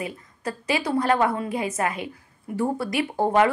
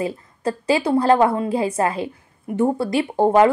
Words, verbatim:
असेल तर ते तुम्हाला वाहून घ्यायचं आहे. धूप दीप ओवाळून